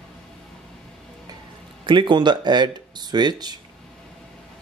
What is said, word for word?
Click on the Add switch.